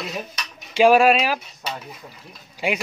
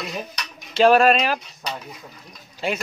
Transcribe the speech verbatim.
क्या बना रहे हैं आप? शाही सब्जी।